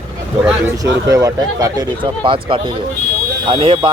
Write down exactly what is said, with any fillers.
बघा दीडशे रुपये वाटा काटेरीचा, पाच काटेरी आणि हे